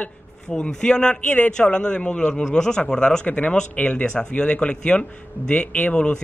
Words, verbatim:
funcionan. Y de hecho, hablando de módulos musgosos, acordaros que tenemos el desafío de colección de evolución